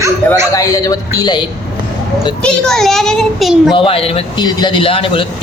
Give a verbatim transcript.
हे बघा काही त्याच्यामध्ये तिल आहे, तिल तिल तिल तिला दिला आणि बोलत